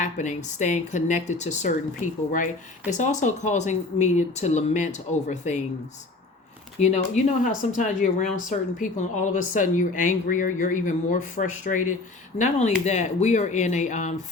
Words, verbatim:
happening, staying connected to certain people, right? It's also causing me to lament over things. You know, you know how sometimes you're around certain people and all of a sudden you're angrier, you're even more frustrated. Not only that, we are in a um,